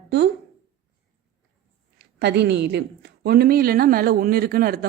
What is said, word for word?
To பதினேழு. ஒன்றுமே இல்லைன்னா மேலே ஒன்று இருக்குன்னு அர்த்தம்.